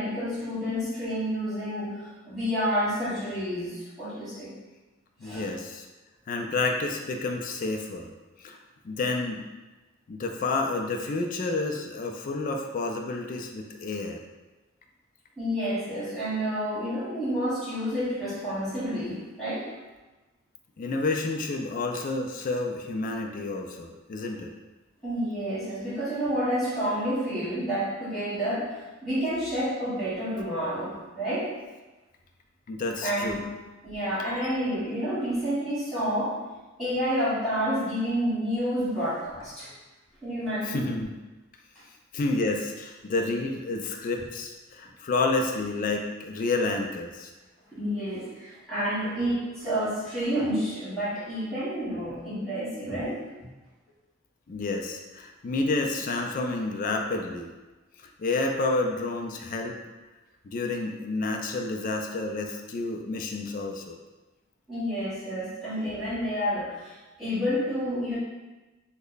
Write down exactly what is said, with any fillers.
medical students train using V R surgeries. What do you say? Yes, and practice becomes safer. Then the fa- the future is uh, full of possibilities with A I. Yes, yes, and uh, you know we must use it responsibly, right? Innovation should also serve humanity also, isn't it? Yes, yes, because you know what I strongly feel that together we can shape a better tomorrow, right? That's And true. yeah, and I you know recently saw A I avatars giving news broadcast. Can you imagine? Yes, they read scripts flawlessly like real anchors. Yes, and it's uh, strange but even uh, impressive, right? Yes, media is transforming rapidly. A I powered drones help during natural disaster rescue missions also. Yes, yes, and even they are able to you